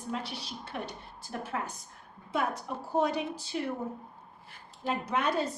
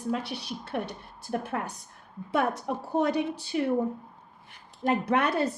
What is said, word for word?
as much as she could to the press. But according to, like, Brad is